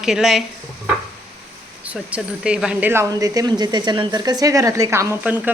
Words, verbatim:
केलं आहे. स्वच्छ धुते, भांडे लावून देते, म्हणजे त्याच्यानंतर कसे घरातले कामं पण